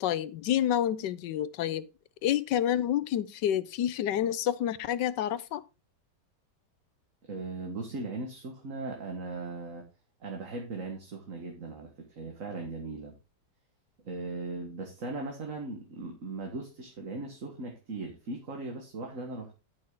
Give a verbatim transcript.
طيب دي ماونتن فيو. طيب ايه كمان ممكن في في في العين السخنة حاجة تعرفها؟ آه، بصي العين السخنة، أنا أنا بحب العين السخنة جدا على فكرة، هي فعلا جميلة. آه، بس أنا مثلا م- ما دوستش في العين السخنة كتير، في قرية بس واحدة أنا